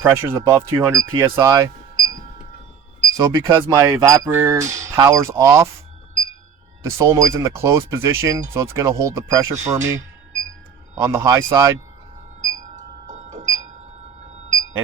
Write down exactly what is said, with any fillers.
pressure's above two hundred P S I. So because my evaporator power's off, the solenoid's in the closed position, so it's going to hold the pressure for me on the high side.